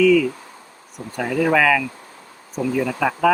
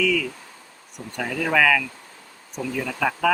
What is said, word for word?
ที่ส่งสายได้แรงส่งเหยื่อหนักๆได้